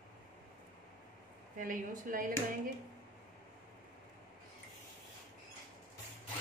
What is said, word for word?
पहले यूं सिलाई लगाएंगे।